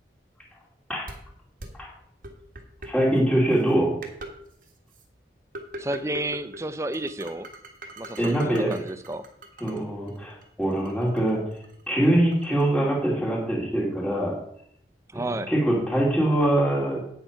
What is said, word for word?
最近調子はどう？最近調子はいいですよ。まささん、どんな感じですか？うん、俺もなんか急に気温が上がったり下がったりしてるから、はい、結構体調は